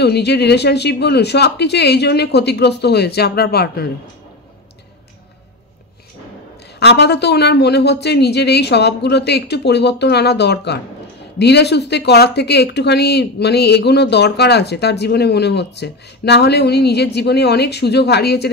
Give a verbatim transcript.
নিজের রিলেশনশিপ বলুন, সবকিছু এই জন্য ক্ষতিগ্রস্ত হয়েছে আপনার পার্টনারের। আপাতত ওনার মনে হচ্ছে নিজের এই স্বভাবগুলোতে একটু পরিবর্তন আনা দরকার, ধীরে সুস্থে করার থেকে একটুখানি মানে এগোনো দরকার আছে তার জীবনে মনে হচ্ছে। না হলে উনি নিজের জীবনে অনেক সুযোগ হারিয়েছেন